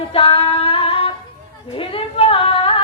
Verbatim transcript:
จาก